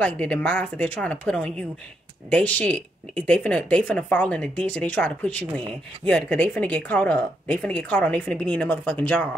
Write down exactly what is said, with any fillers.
like the demise that they're trying to put on you, they shit, they finna, they finna fall in the ditch that they try to put you in. Yeah, because they finna get caught up. They finna get caught on. They finna be in the motherfucking job.